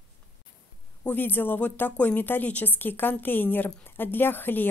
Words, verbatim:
Увидела вот такой металлический контейнер для хлеба.